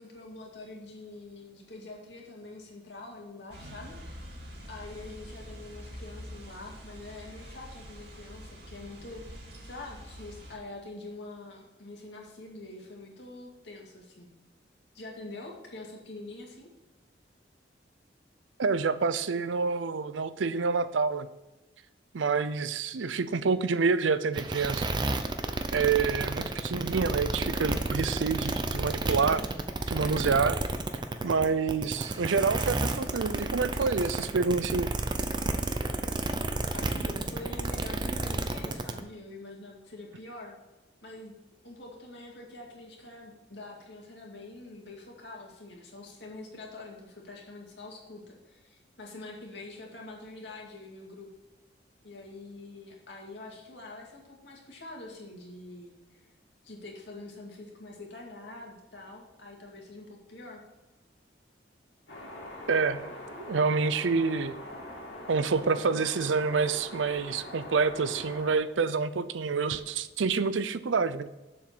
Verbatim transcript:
do ambulatório de, de pediatria também, central, ali embaixo, sabe? Aí a gente atende umas crianças lá, mas é muito fácil atender criança, porque é muito, sabe? Aí atendi uma recém-nascida e aí foi muito tenso, assim. Já atendeu criança pequenininha, assim? É, eu já passei no, na U T I neonatal, né? Mas eu fico um pouco de medo de atender criança. É muito pequenininha, né? A gente fica ali com receio de, de manipular, de manusear. Mas, no geral, foi até tranquilo. E como é que foi essa experiência aí? Eu imaginava que seria pior. Mas um pouco também é porque a clínica da criança era bem, bem focal, assim. Era só o sistema respiratório, então foi praticamente só escuta. Na semana que vem a gente vai pra maternidade, eu e meu grupo. E aí, aí eu acho que lá vai ser um pouco mais puxado, assim, de, de ter que fazer um exame físico mais detalhado e tal. Aí talvez seja um pouco pior. É, realmente, quando for para fazer esse exame mais, mais completo, assim, vai pesar um pouquinho. Eu senti muita dificuldade, né?